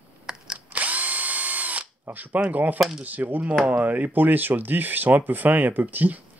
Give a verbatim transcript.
Alors je suis pas un grand fan de ces roulements épaulés sur le diff, ils sont un peu fins et un peu petits.